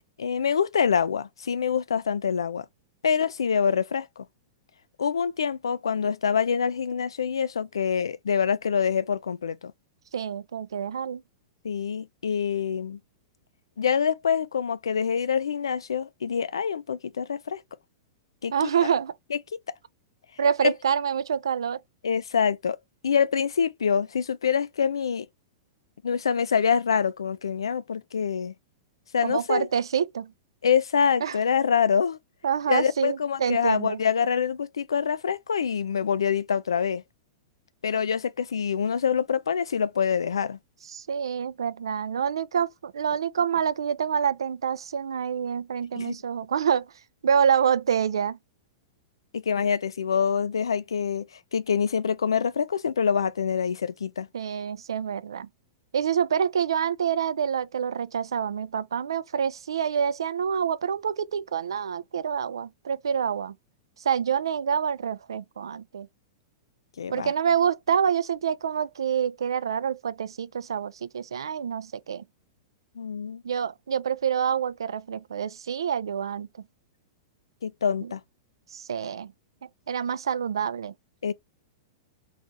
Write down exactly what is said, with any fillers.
Eh, me gusta el agua, sí me gusta bastante el agua, pero sí bebo refresco. Hubo un tiempo cuando estaba llena al gimnasio y eso que de verdad que lo dejé por completo. Sí, que hay que dejarlo. Sí, y ya después como que dejé de ir al gimnasio y dije, ay, un poquito de refresco. ¿Qué quita? ¿Qué quita? Al- Refrescarme, mucho calor. Exacto. Y al principio, si supieras que a mí, no, o sea, me sabía raro, como que me hago porque, o sea, no Como sé. fuertecito. Exacto, era raro. Ya Ajá, después sí, como te que ajá, entiendo. volví a agarrar el gustico del refresco y me volví a editar otra vez. Pero yo sé que si uno se lo propone, sí lo puede dejar. Sí, es verdad. Lo único, fu- lo único malo que yo tengo es la tentación ahí enfrente de mis ojos cuando veo la botella. Y que imagínate, si vos dejas que, que Kenny siempre come refresco, siempre lo vas a tener ahí cerquita. Sí, sí, es verdad. Y si supieras que yo antes era de lo que lo rechazaba, mi papá me ofrecía, yo decía, no, agua, pero un poquitico, no, quiero agua, prefiero agua. O sea, yo negaba el refresco antes, Que va. porque no me gustaba, yo sentía como que, que era raro el fuertecito, el saborcito, y decía, ay, no sé qué. Mm, Yo, yo prefiero agua que refresco, decía yo antes. Qué tonta. Sí, era más saludable. Eh,